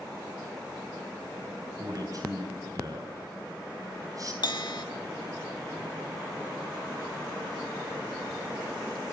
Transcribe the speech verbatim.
forty-two to go.